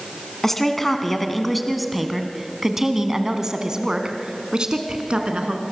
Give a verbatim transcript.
A stray copy of an English newspaper containing a notice of his work, which Dick picked up in the hotel